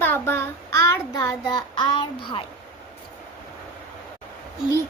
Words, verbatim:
বাবা আর দাদা আর ভাই।